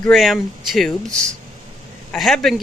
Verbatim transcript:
gram tubes. I have been